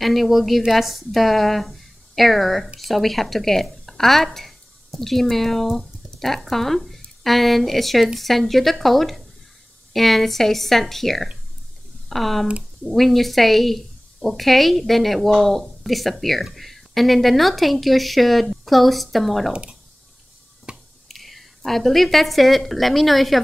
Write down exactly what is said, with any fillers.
and it will give us the error. So we have to get at gmail dot com, and it should send you the code, and it says sent here. Um, when you say okay, then it will disappear, and then the no thank you should close the modal. I believe that's it. Let me know if you have